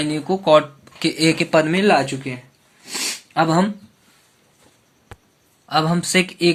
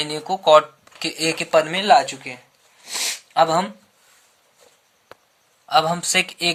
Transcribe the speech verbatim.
ए को कॉट के ए के पद में ला चुके हैं। अब हम अब हम सेक ए